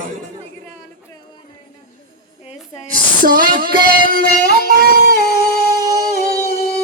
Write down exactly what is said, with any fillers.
సకలము